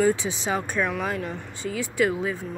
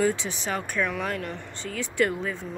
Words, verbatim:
Moved to South Carolina. She used to live in